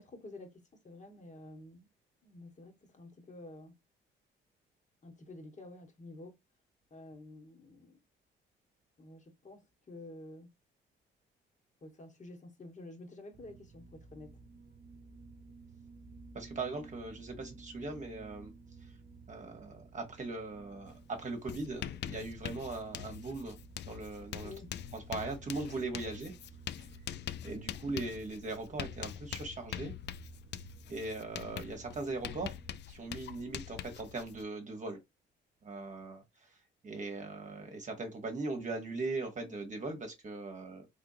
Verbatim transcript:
trop posé la question, c'est vrai, mais, euh, mais c'est vrai que ce serait un petit peu, euh, un petit peu délicat, ouais, à tout niveau. Euh, ouais, je pense que ouais, c'est un sujet sensible. Je, je m'étais jamais posé la question, pour être honnête. Parce que par exemple, euh, je ne sais pas si tu te souviens, mais euh, euh, après le après le Covid, il y a eu vraiment un, un boom dans le dans le transport aérien. Tout le monde voulait voyager et du coup les, les aéroports étaient un peu surchargés. Et euh, il y a certains aéroports qui ont mis une limite en fait en termes de, de vol. Euh, et, euh, et certaines compagnies ont dû annuler en fait des vols parce que euh,